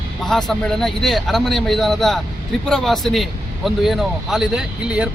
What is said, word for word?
ಮಹಾಸಮ್ಮೇಳನ ಇದೇ ಅರಮನೆ ಮೈದಾನದ ತ್ರಿಪುರ ವಾಸಿನಿ ಒಂದು ಏನು ಹಾಲ್ ಇದೆ ಇಲ್ಲಿ